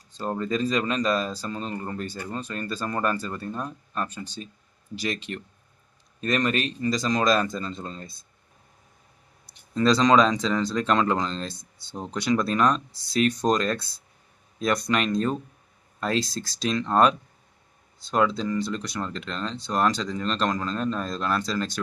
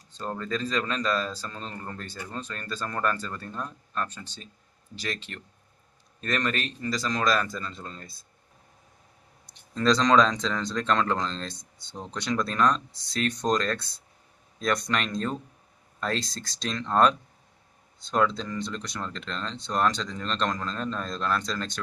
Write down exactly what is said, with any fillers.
So அப்படி தெரிஞ்சது அப்படின்னா இந்த சம் வந்து உங்களுக்கு ரொம்ப ஈஸியாக இருக்கும். ஸோ இந்த சம்மோட ஆன்சர் பார்த்தீங்கன்னா ஆப்ஷன் சி ஜேக்யூ. இதே மாதிரி இந்த சம்மோட ஆன்சர் என்னன்னு சொல்லுங்கள் கைஸ். இந்த சம்மோட ஆன்சர் என்னன்னு சொல்லி கமெண்ட்டில் பண்ணுங்கள் கைஸ். ஸோ கொஷின் பார்த்தீங்கன்னா C four X F nine you I sixteen R. So அடுத்து என்னன்னு சொல்லி கொஷின் மார்க் கேட்டிருக்காங்க. ஸோ ஆன்சர் தெரிஞ்சவங்க கமெண்ட் பண்ணுங்கள். நான் இதுக்கான ஆன்சர் நெக்ஸ்ட்